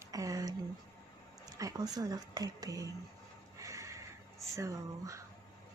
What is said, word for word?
and I also love tapping, so